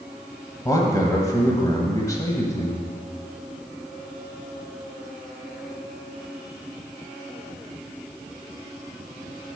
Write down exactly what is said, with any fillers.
I got up from the ground excitedly.